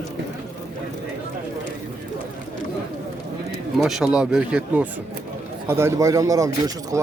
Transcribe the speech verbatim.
Maşallah bereketli olsun. Hadi hayırlı bayramlar abi. Görüşürüz.